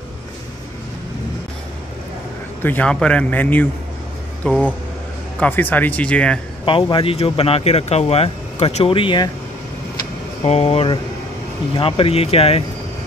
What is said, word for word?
तो यहाँ पर है मेन्यू, तो काफ़ी सारी चीज़ें हैं। पाव भाजी जो बना के रखा हुआ है, कचौरी है, और यहाँ पर ये क्या है,